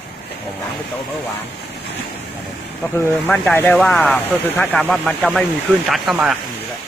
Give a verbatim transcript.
หลังเป็นโตเพิ่มหวานก็คือมั่นใจได้ว่าก็คือคาดการณ์ว่ามันจะไม่มีคลื่นซัดเข้ามาอยู่แล้ว